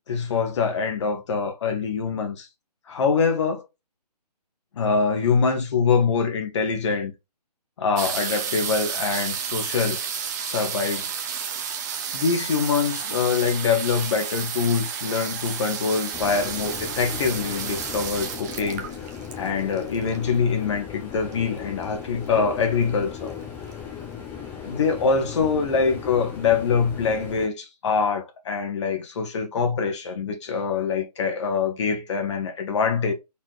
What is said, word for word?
this was the end of the early humans. However, uh, humans who were more intelligent, uh, adaptable, and social survived. These humans uh, like developed better tools, learned to control fire more effectively, discovered cooking, and uh, eventually invented the wheel and agri- uh, agriculture. They also like uh, developed language, art, and like social cooperation, which uh, like uh, gave them an advantage.